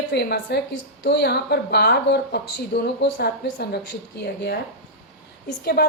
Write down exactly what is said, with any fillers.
Famous है कि तो यहाँ पर बाघ और पक्षी दोनों को साथ में संरक्षित किया गया है। इसके बाद